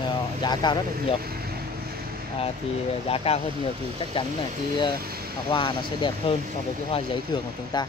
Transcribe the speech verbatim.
giá cao rất là nhiều. À, thì giá cao hơn nhiều thì chắc chắn là cái hoa nó sẽ đẹp hơn so với cái hoa giấy thường của chúng ta.